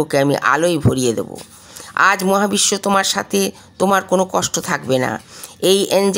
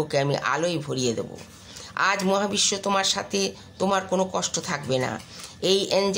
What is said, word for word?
ওকে আমি আলোয় ভরিয়ে দেব। আজ মহাবিশ্ব তোমার সাথে, তোমার কোনো কষ্ট থাকবে না। এই